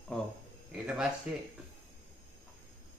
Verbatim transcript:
Oh. Ito pasti.